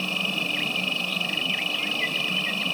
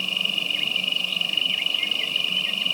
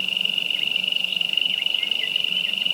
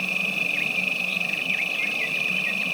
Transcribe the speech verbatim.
(no speech)